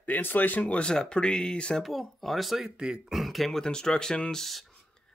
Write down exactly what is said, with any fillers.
The installation was uh, pretty simple, honestly. It came with instructions